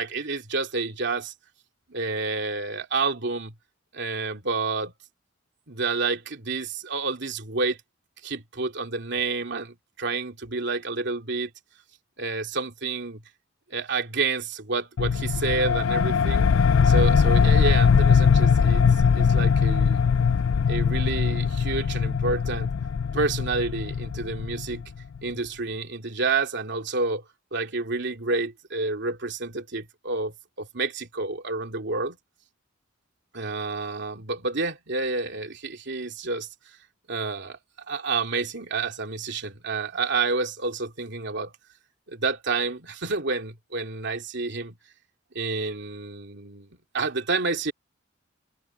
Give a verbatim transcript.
like it is just a jazz uh, album, uh, but the like this all this weight he put on the name and trying to be like a little bit uh, something uh, against what what he said and everything. So so yeah, yeah Antonio Sanchez is is like a a really huge and important personality into the music industry, into jazz, and also like a really great uh, representative of of Mexico around the world. Uh, but but yeah, yeah, yeah. yeah. He he is just uh, a- amazing as a musician. Uh, I, I was also thinking about that time when when I see him in at the time I see